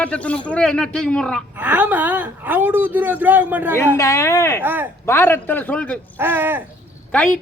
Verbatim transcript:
என்ன தூக்கி முடுறான். ஆமா, அவனுக்கு துரோகம் பண்றாங்க. பாரத்துல சொல்லுது கை